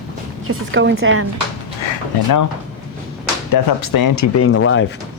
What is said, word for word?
Because it's going to end. And now, death ups the ante being alive.